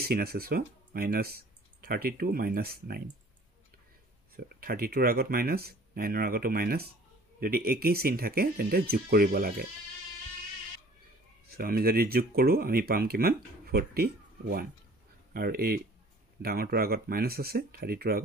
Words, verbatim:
চিন আছে so minus thirty-two minus nine so thirty-two ৰ আগত minus nine ৰ আগত minus যদি একই চিন থাকে তেন্তে যোগ কৰিব লাগে সো আমি যদি যোগ কৰো আমি পাম কিমান forty-one আৰু এই ডাঙৰটোৰ আগত minus আছে thirty-two ৰ